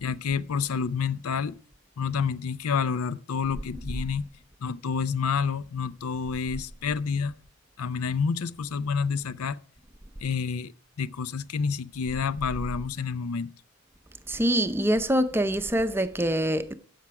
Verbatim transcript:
ya que por salud mental uno también tiene que valorar todo lo que tiene, no todo es malo, no todo es pérdida, también hay muchas cosas buenas de sacar, eh, de cosas que ni siquiera valoramos en el momento. Sí, y eso que dices de que